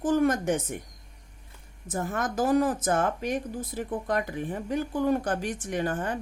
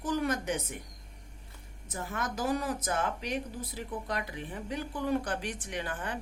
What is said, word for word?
कुल मध्य से, जहां दोनों चाप एक दूसरे को काट रहे हैं बिल्कुल उनका बीच लेना है।